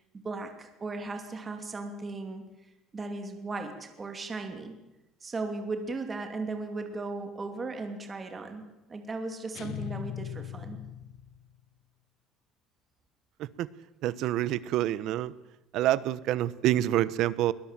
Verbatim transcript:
black, or it has to have something that is white or shiny. So we would do that, and then we would go over and try it on. Like that was just something that we did for fun. That's not really cool, you know. I love those kind of things. For example,